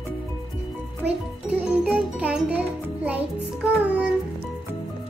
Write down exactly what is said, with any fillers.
Wait till the candle light's gone.